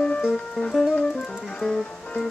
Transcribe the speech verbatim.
(no speech)